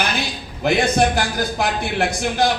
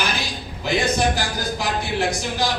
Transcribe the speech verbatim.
కానీ వైఎస్ఆర్ కాంగ్రెస్ పార్టీ లక్ష్యంగా